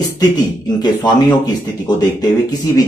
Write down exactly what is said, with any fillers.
स्थिति, इनके स्वामियों की स्थिति को देखते हुए किसी भी